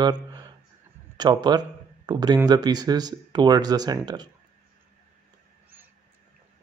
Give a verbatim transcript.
your chopper to bring the pieces towards the center.